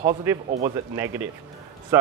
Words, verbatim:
positive or was it negative?